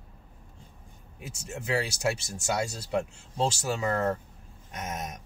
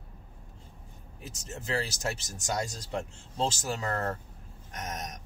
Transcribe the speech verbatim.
It's various types and sizes, but most of them are uh,